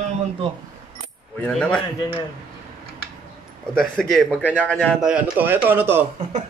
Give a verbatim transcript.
naman to. O yan na naman. Ganyan. O sige, magkanya-kanyahan tayo. Ano to? Ito, ano to?